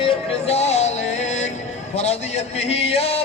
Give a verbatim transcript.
بذلك فرضيت به